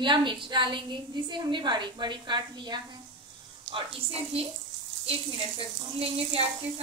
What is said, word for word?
शिमला मिर्च डालेंगे जिसे हमने बारीक बारीक काट लिया है और इसे भी एक मिनट तक भून लेंगे प्याज के साथ।